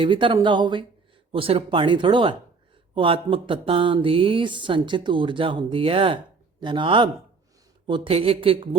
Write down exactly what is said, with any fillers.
ਇਹ ਵੀ ਧਰਮ ਦਾ ਹੋਵੇ। ਉਹ ਸਿਰਫ ਪਾਣੀ ਥੋੜ੍ਹਾ ਹੈ, ਉਹ ਆਤਮਿਕ ਤੱਤਾਂ ਦੀ ਸੰਚਿਤ ਊਰਜਾ ਹੁੰਦੀ ਹੈ ਜਨਾਬ। ਉੱਥੇ ਇੱਕ ਇੱਕ